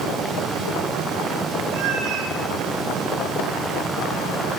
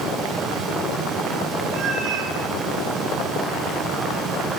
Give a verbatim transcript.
(no speech)